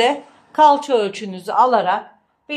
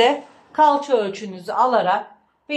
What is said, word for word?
Kalça ölçünüzü alarak